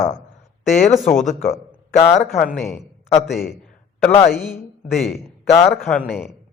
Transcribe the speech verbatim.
ਤੇਲ ਸੋਧਕ ਕਾਰਖਾਨੇ ਅਤੇ ਢਲਾਈ ਦੇ ਕਾਰਖਾਨੇ